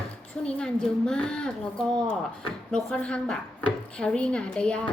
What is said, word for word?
ช่วงนี้งานเยอะมากแล้วก็นกค่อนข้างแบบแครี่งานได้ยาก